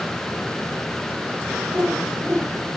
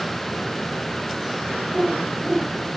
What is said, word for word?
(no speech)